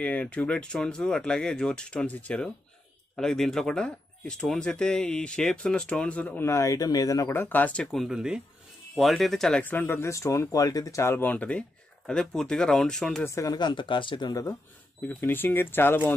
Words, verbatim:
Tubelight stones అట్లాగే జ్యోతి stones ఇచ్చారు. అలాగే దీంట్లో కూడా ఈ స్టోన్స్ అయితే ఈ షేప్స్ ఉన్న స్టోన్స్ ఉన్న ఐటమ్ ఏదైనా కూడా కాస్ట్ ఎక్కువ ఉంటుంది. క్వాలిటీ అయితే చాలా ఎక్సలెంట్ ఉంటుంది. స్టోన్ క్వాలిటీ అయితే చాలా బాగుంటుంది. అదే పూర్తిగా రౌండ్ స్టోన్స్ వేస్తే కనుక అంత కాస్ట్ అయితే ఉండదు. మీకు ఫినిషింగ్ అయితే చాలా బాగుంది.